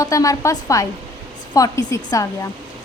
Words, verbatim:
होता है हमारे पास फाइव फोर्टी सिक्स आ गया।